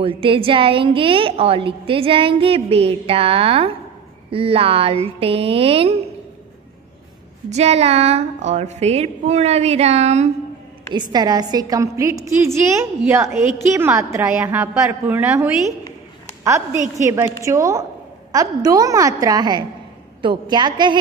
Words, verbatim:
बोलते जाएंगे और लिखते जाएंगे। बेटा लालटेन जला और फिर पूर्ण विराम। इस तरह से कंप्लीट कीजिए। यह एक ही मात्रा यहाँ पर पूर्ण हुई। अब देखिए बच्चों, अब दो मात्रा है तो क्या कहे